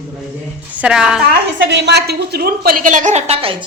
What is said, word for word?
सरा आता ही सगळी माती उचलून पलीकडल्या घरात टाकायची.